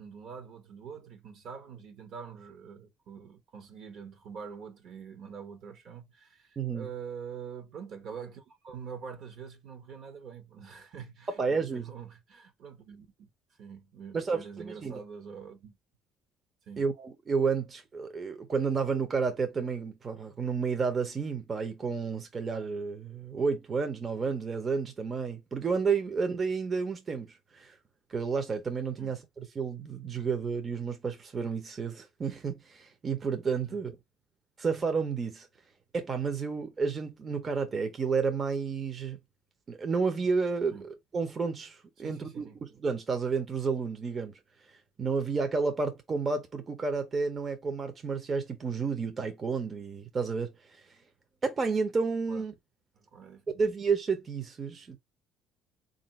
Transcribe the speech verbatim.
um de um lado, o outro do outro, e começávamos e tentávamos uh, conseguir derrubar o outro e mandar o outro ao chão. Uhum. Uh, pronto, acaba aquilo a maior parte das vezes que não corria nada bem. Opa, é justo. Então, pronto, sim, mas sabes, engraçadas ou... Eu, eu antes, eu, quando andava no Karaté também, pá, numa idade assim, pá, e com se calhar oito anos, nove anos, dez anos também, porque eu andei, andei ainda uns tempos, que lá está, eu também não tinha esse perfil de, de jogador e os meus pais perceberam isso cedo, e portanto, safaram-me disso. Epá, mas eu, a gente no Karaté, aquilo era mais, não havia confrontos entre os estudantes, estás a ver, entre os alunos, digamos. Não havia aquela parte de combate porque o Karaté não é como artes marciais tipo o Judo e o Taekwondo e estás a ver? Epá, e então quando havia chatices,